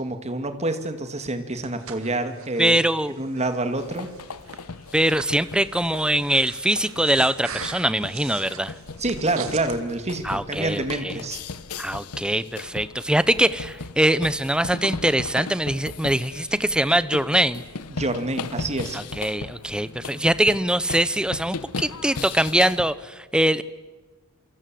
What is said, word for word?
como que uno opuesto, entonces se empiezan a apoyar eh, pero, de un lado al otro. Pero siempre como en el físico de la otra persona, me imagino, ¿verdad? Sí, claro, claro, en el físico, ah, okay, cambian de okay. mentes. Ah, ok, perfecto. Fíjate que eh, me suena bastante interesante, me dijiste, me dijiste que se llama Your Name. Your Name, así es. Ok, ok, perfecto. Fíjate que no sé si, o sea, un poquitito cambiando el...